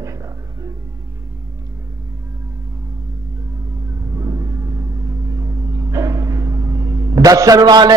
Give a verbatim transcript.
दसन वाले